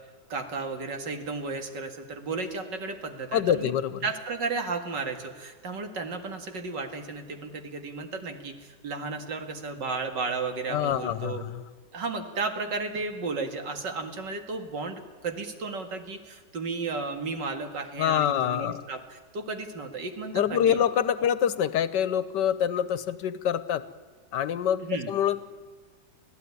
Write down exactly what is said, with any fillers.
काका वगैरे असं एकदम वयस्कर असेल तर बोलायची आपल्याकडे पद्धत आहे. तर पद्धत मी आहे. बरोबर आहे. त्याच प्रकारे हाक मारायचो. त्यामुळे त्यांना पण असं कधी वाटायचं नाही. ते पण कधी-कधी म्हणतात ना, की लहान असल्यावर कसं बाळ, बाळा वगैरे आपण हां, हां, बोलतो. हां, हां. हां, मग त्या प्रकारे ते बोलायचे. असं आमच्यामध्ये तो बॉन्ड कधीच तो नव्हता, की तुम्ही अ, मी मालक आहे आणि तुम्ही हां. स्टाफ. तो कधीच नव्हता. एक म्हणतात ना, भरपूर हे की लोकांना कळतच नाही. काही-काही लोकं त्यांना तसं ट्रीट करतात आणि मग हं. त्याच्यामुळं